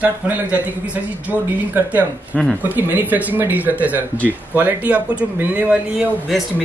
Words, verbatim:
Start होने लग जाती है, क्योंकि सर जी जो डीलिंग करते हैं हम खुद की मैन्युफैक्चरिंग में डील करते हैं सर जी। क्वालिटी आपको जो मिलने वाली है वो बेस्ट